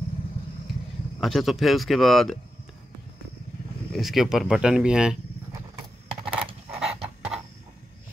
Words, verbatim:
अच्छा, तो फिर उसके बाद इसके ऊपर बटन भी हैं।